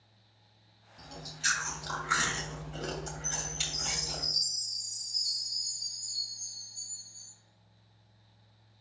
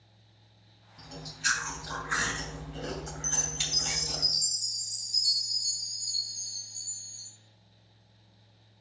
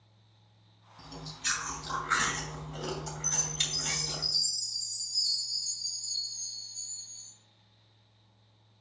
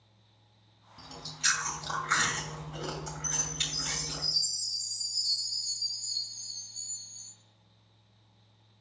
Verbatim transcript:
(no speech)